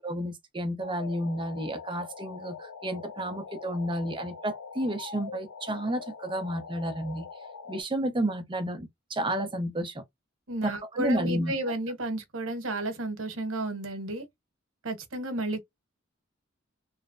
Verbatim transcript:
ప్రోగనిస్ట్‌కి ఎంత వాల్యూ ఉండాలి? ఆ కాస్టింగ్ ఎంత ప్రాముఖ్యత ఉండాలి? అని ప్రతి విషయంపై చాలా చక్కగా మాట్లాడారండి. ఈ విషయం మీతో మాట్లాడడం చాలా సంతోషం. నాకు తప్పకుండా కూడా మళ్ళీ మీతో ఇవన్నీ మాట్లాడతాం. పంచుకోవడం చాలా సంతోషంగా ఉందండి. ఖచ్చితంగా మళ్ళీ